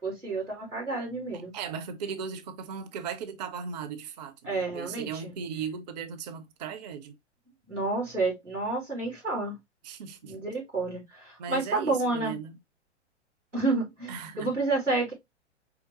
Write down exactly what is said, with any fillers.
fosse eu, tava cagada de medo. É, mas foi perigoso de qualquer forma, porque vai que ele tava armado de fato, né? É, seria um realmente. perigo, poderia acontecer uma tragédia. Nossa, é... Nossa, nem fala. Misericórdia. Mas Mas é tá isso, bom, Ana. menina. Eu vou precisar sair aqui.